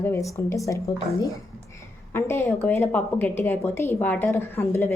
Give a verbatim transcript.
వేసుకుంటే సరిపోతుంది. అంటే ఒకవేళ పప్పు గట్టిగా అయిపోతే ఈ వాటర్ అందులో